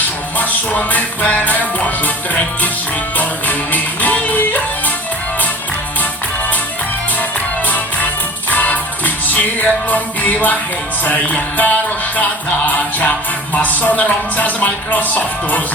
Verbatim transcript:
Масони переможуть третій світовій війні. Під сіретлом біла гейця є хороша дача. Масон Ромця з Майкрософту